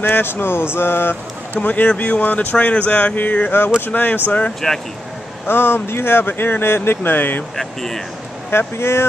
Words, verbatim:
Nationals. Uh, come and interview one of the trainers out here. Uh, what's your name, sir? Jackie. Um, do you have an internet nickname? Happy Am. Happy Am?